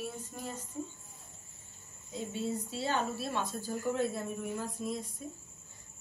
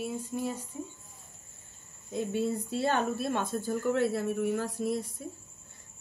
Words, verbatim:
Beans নিয়ে আসছি, এই বিনস দিয়ে আলু দিয়ে মাছের ঝোল করবো। এই যে আমি রুই মাছ নিয়ে এসেছি,